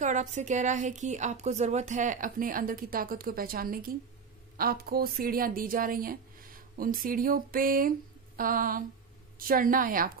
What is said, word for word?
और आपसे कह रहा है कि आपको जरूरत है अपने अंदर की ताकत को पहचानने की। आपको सीढ़ियां दी जा रही हैं, उन सीढ़ियों पे चढ़ना है आपको।